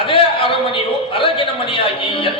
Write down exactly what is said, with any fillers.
ಅದೇ ಅರಮನೆಯು ಅರಗಿನ ಮನೆಯಾಗಿ